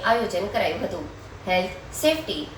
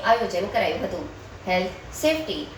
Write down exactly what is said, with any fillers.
આયોજન કરાયું હતું. Health, safety